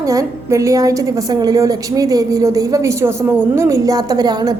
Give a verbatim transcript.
ഞാൻ വെള്ളിയാഴ്ച ദിവസങ്ങളിലോ ലക്ഷ്മി ദേവിയിലോ ദൈവവിശ്വാസമോ ഒന്നുമില്ലാത്തവരാണ്